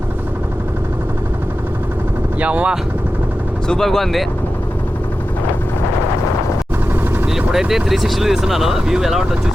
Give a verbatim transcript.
యమ్మా సూపర్గా ఉంది. నేను ఇప్పుడైతే త్రీ సిక్స్టీలో తీస్తున్నాను, వ్యూ ఎలా ఉంటుందో